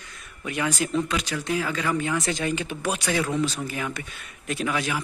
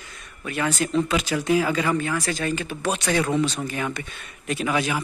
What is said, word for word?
और यहाँ से ऊपर चलते हैं। अगर हम यहाँ से जाएंगे तो बहुत सारे रूम्स होंगे यहाँ पे, लेकिन आज यहाँ